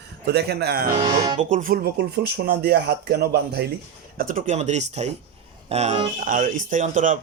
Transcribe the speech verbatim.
তো দেখেন বকুল ফুল বকুল ফুল সোনা দিয়া হাত কেন বান্ধাইলি, এতটুকুই আমাদের স্থায়ী। আর স্থায়ী অন্তরা